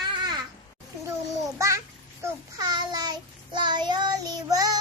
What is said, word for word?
อยู่หมู่บ้านสุภาลัย รอยัล ริเวอร์